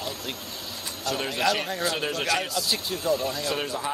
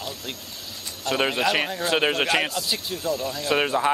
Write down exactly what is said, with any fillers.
So there's a chance. So there's a chance. I'm six years old. I'll hang out. So there's a high